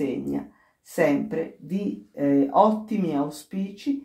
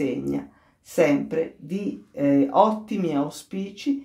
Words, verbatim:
segna sempre di eh, ottimi auspici